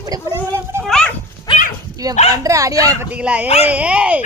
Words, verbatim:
இவன் பண்ற அடியாய பாத்தீங்களா? ஏய் ஏய்